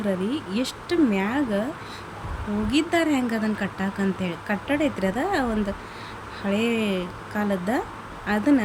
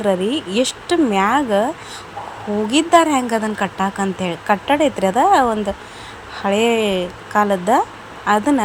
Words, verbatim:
ರೀ ಎಷ್ಟು ಮ್ಯಾಗ ಹೋಗಿದ್ದಾರೆ ಹೆಂಗೆ ಅದನ್ನು ಕಟ್ಟಾಕಂತೇಳಿ ಕಟ್ಟಡ ಐತ್ರಿ ಅದ ಒಂದು ಹಳೇ ಕಾಲದ ಅದನ್ನು